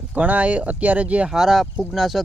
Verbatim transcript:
ઘણા અત્યારે જે સારા ફૂગનાશક